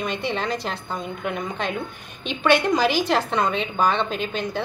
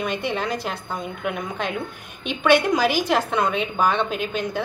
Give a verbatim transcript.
మేమైతే ఇలానే చేస్తాం ఇంట్లో నిమ్మకాయలు. ఇప్పుడైతే మరీ చేస్తున్నాం, రేటు బాగా పెరిగిపోయింది కదా.